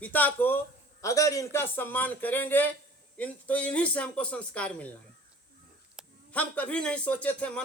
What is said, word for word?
पिता को अगर इनका सम्मान करेंगे इन तो इन्हीं से हमको संस्कार मिलना है। हम कभी नहीं सोचे थे मन